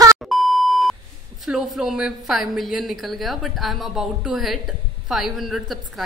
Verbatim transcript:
flow flow में five million निकल गया, but I am about to hit five hundred subscribe